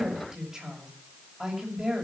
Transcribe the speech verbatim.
Dear child, I can bear